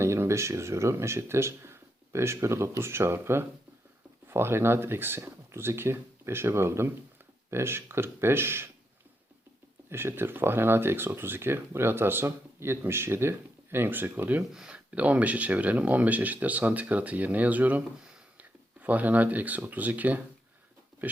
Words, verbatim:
yirmi beş yazıyorum. Eşittir. beş bölü dokuz çarpı Fahrenheit eksi otuz iki. beşe böldüm. beş, kırk beş eşittir. Fahrenheit eksi otuz iki. Buraya atarsam yetmiş yedi en yüksek oluyor. Bir de on beşi çevirelim. on beş eşittir. Santigratı yerine yazıyorum. Fahrenheit eksi otuz iki.